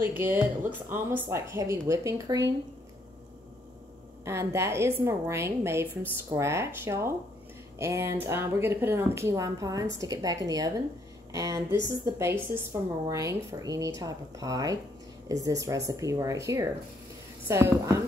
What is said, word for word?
Really good. It looks almost like heavy whipping cream. And that is meringue made from scratch, y'all. And uh, we're going to put it on the key lime pie and stick it back in the oven. And this is the basis for meringue for any type of pie, is this recipe right here. So I'm